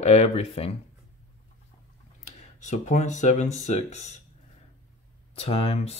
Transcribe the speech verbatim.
everything. So zero point seven six times